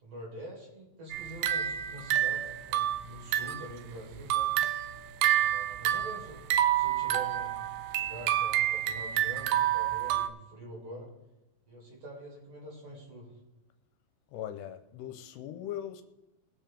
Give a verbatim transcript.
no Nordeste e pesquisei umas, umas cidades no, no sul também do Brasil. Mas vamos ver se, se tiver um lugar para final de ano, calor, frio agora, eu citaria as recomendações suas. Olha, do sul eu